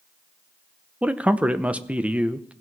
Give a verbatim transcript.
What a comfort it must be to you.